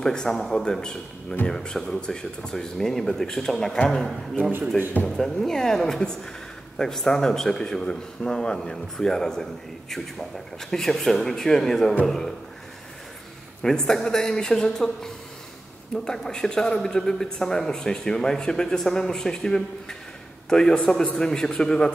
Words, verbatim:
słupek samochodem, czy no nie wiem, przewrócę się, to coś zmieni, będę krzyczał na kamień, że no mi tutaj, no ten, nie, no więc tak wstanę, otrzepię się, potem, no ładnie, no fujara ze mnie i ciućma taka, że się przewróciłem, nie zauważyłem. Więc tak wydaje mi się, że to, no tak właśnie trzeba robić, żeby być samemu szczęśliwym, a jak się będzie samemu szczęśliwym, to i osoby, z którymi się przebywa,